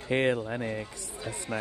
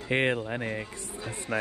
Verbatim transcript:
Hey Lennox, that's nice.